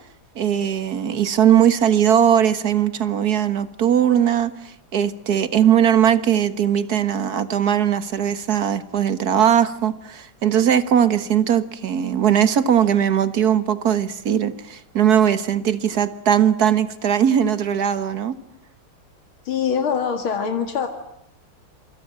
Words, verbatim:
eh, y son muy salidores, hay mucha movida nocturna. Este, es muy normal que te inviten a, a tomar una cerveza después del trabajo. Entonces es como que siento que, bueno, eso como que me motiva un poco a decir, no me voy a sentir quizá tan, tan extraña en otro lado, ¿no? Sí, es verdad, o sea, hay mucha